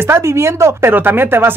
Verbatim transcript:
estás viviendo, pero también te vas